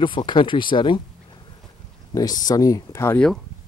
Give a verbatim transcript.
Beautiful country setting. Nice sunny patio.